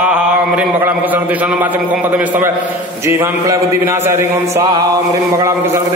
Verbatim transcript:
ओम ह्रीं बगलाम कुसर्वतीशं माचम कोम पदमेस्तव जीवान् क्लय बुद्धि विनाशाय ह्रीं ओम स्वाहा ओम ह्रीं बगलाम कुसर्वती